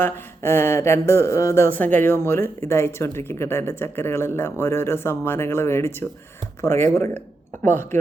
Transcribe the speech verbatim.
രണ്ട് ദിവസം കഴിയുമ്പോൾ ഇത് അയച്ചുകൊണ്ടിരിക്കും കേട്ടോ. എൻ്റെ ചക്കരകളെല്ലാം ഓരോരോ സമ്മാനങ്ങൾ മേടിച്ചു. പുറകെ പുറകെ ബാക്കി